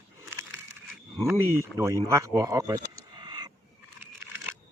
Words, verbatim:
มีหน่วยวักหัวออกไป